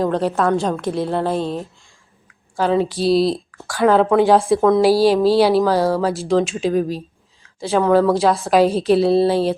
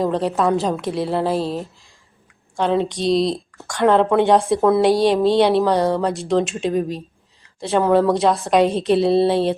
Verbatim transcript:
एवढं काही तामझाम केलेला नाही आहे, कारण की खाणारं पण जास्त कोण नाही आहे, मी आणि मा माझी दोन छोटे बेबी, त्याच्यामुळे मग जास्त काही हे केलेलं नाही आहे.